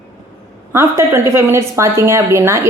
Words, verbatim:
after twenty five minutes பார்த்தீங்க அப்படின்னா